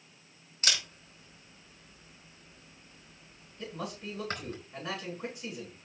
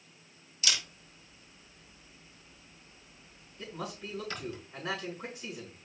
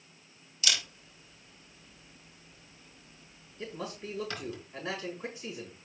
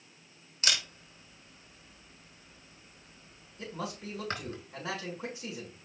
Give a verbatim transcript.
It must be looked to, and that in quick season.